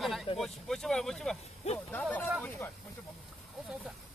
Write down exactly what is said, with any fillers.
못 씹어 못 씹어.